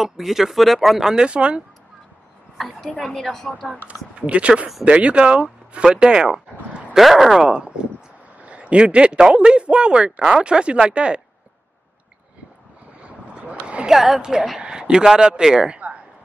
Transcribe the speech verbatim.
Get your foot up on, on this one. I think I need to hold on. Get your, there you go. Foot down. Girl. You did, don't lean forward. I don't trust you like that. I got up here. You got up there.